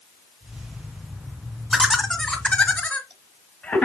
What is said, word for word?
(no speech)